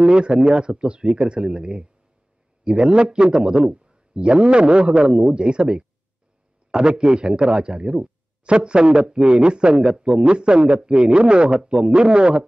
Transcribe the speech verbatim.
ಸನ್ಯಾಸತ್ವ ಸ್ವೀಕರಿಸಲಿಲ್ಲವೇ? ಇವೆಲ್ಲಕ್ಕಿಂತ ಮೊದಲು ಎಲ್ಲ ಮೋಹಗಳನ್ನು ಜಯಿಸಬೇಕು. ಅದಕ್ಕೆ ಶಂಕರಾಚಾರ್ಯರು ಸತ್ಸಂಗತ್ವೇ ನಿಸ್ಸಂಗತ್ವಂ, ನಿಸ್ಸಂಗತ್ವೇ ನಿರ್ಮೋಹತ್ವಂ, ನಿರ್ಮೋಹತ್ವೇ